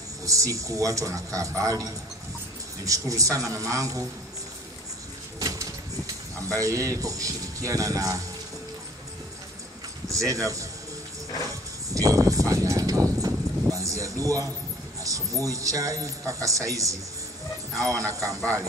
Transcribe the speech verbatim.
usiku watu wanakaa mbali. Nimshukuru sana mamangu ambaye yeye kwa kushirikiana na Zainab ndio amefanya mambo. Kuanzia dua asubuhi, chai mpaka saizi nao wanakaa mbali.